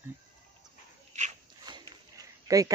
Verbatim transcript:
cây